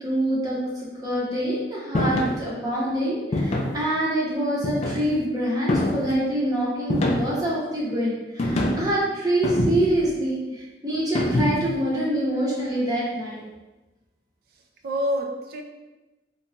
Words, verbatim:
through the curtain, heart pounding, and it was a tree branch politely knocking flowers off the wind. A tree, seriously. Nature tried to murder me emotionally that night. Oh,